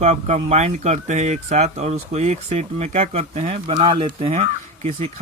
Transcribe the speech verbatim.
तो आप कंबाइन करते हैं एक साथ और उसको एक सेट में क्या करते हैं, बना लेते हैं किसी